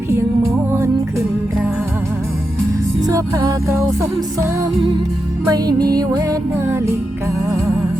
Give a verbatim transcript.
เพียงมอนขึ้นราเสื้อผ้าเก่าซ้ำๆไม่มีแหวนนาฬิกา